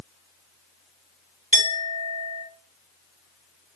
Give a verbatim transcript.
(no speech)